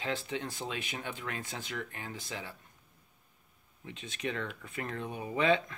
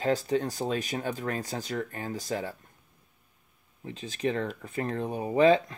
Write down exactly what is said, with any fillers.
test the installation of the rain sensor and the setup. We just get our, our finger a little wet.